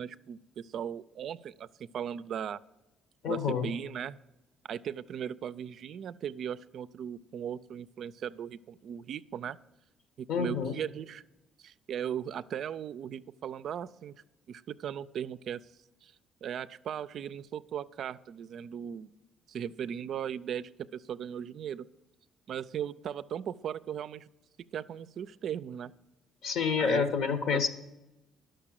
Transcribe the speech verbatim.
tipo, o pessoal ontem, assim, falando da, da uhum. C P I, né? Aí teve a primeira com a Virgínia, teve, eu acho que outro, com outro influenciador, o Rico, né? Rico uhum. Melquiades. E aí eu, até o, o Rico falando, ah, assim, tipo, explicando um termo que é, é tipo, ah, o Tigrinho soltou a carta, dizendo, se referindo à ideia de que a pessoa ganhou dinheiro. Mas assim, eu tava tão por fora que eu realmente sequer conhecia os termos, né? Sim, aí, eu também não conheço.